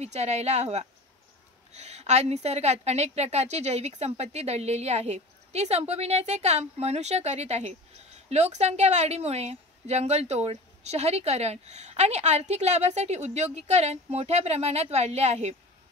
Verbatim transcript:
विचारायला हवा। आज निसर्गात अनेक प्रकारची जैविक संपत्ती दडलेली आहे, ती संपविण्याचे काम मनुष्य करीत आहे। लोकसंख्या वाढीमुळे जंगलतोड, शहरीकरण आणि आर्थिक लाभासाठी उद्योगीकरण मोठ्या प्रमाणात वाढले आहे।